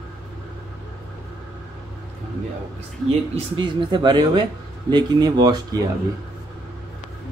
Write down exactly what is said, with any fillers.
ये इस बीच में से भरे हुए, लेकिन ये वॉश किया अभी।